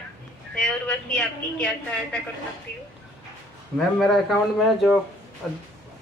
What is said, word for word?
मैं उर्वशी आपकी क्या सहायता कर सकती हूँ? मैम मेरा अकाउंट में जो